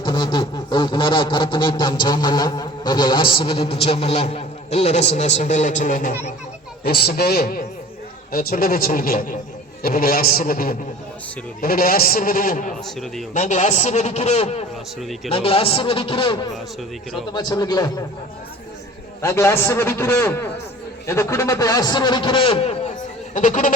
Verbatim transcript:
കറുപ്പ് നീട്ടാൻ ചെയ്യുമല്ല അവരെ ആശീർവദിപ്പ് ചെയ്യുമല്ല എല്ലാവരും സുണ്ടല്ലേ ചൊല്ലുന്ന ചൊല്ലതെ ചൊല്ലുക இவர்களை ஆசீர்வதியும் இவர்களை ஆசீர்வதியும் நாங்கள் ஆசீர்வதிக்கிறோம் நாங்கள் ஆசீர்வதிக்கிறோம் சொந்தமா சொல்லுங்களே நாங்கள் ஆசீர்வதிக்கிறோம் இந்த குடும்பத்தை ஆசீர்வதிக்கிறோம் இந்த குடும்ப